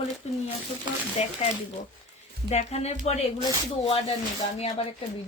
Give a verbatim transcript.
একটু নিয়ে আসো তো, দেখায় দিব। দেখানোর পরে এগুলো শুধু অর্ডার নেব, আমি আবার একটা ভিডিও